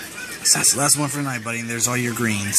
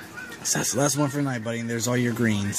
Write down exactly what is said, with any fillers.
So that's the last one for the night, buddy, and there's all your greens.